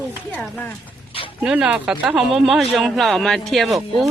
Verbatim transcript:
nữa nó có tao không mua mua dùng lọ mà thiê bảo cú